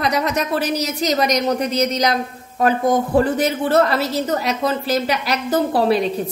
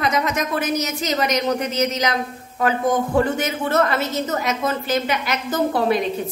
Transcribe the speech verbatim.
ভাজা ভাজা করে নিয়েছি। এবার এর মধ্যে দিয়ে দিলাম অল্প হলুদের গুঁড়ো। আমি কিন্তু এখন ফ্লেমটা একদম কমে রেখেছি।